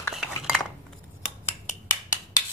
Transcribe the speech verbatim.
(no speech)